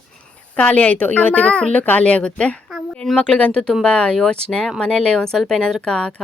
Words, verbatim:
ಖಾಲಿ ಆಯಿತು. ಇವತ್ತಿಗೆ ಫುಲ್ಲು ಖಾಲಿ ಆಗುತ್ತೆ. ಹೆಣ್ಮಕ್ಳಿಗಂತೂ ತುಂಬ ಯೋಚನೆ, ಮನೇಲಿ ಒಂದು ಸ್ವಲ್ಪ ಏನಾದರೂ ಕಾ